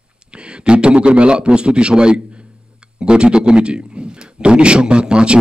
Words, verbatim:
তীর্থমুখের মেলা প্রস্তুতি সভায় গঠিত কমিটি। দৈনিক সংবাদ পাঁচ